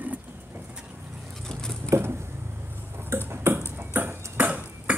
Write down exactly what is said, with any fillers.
(no speech)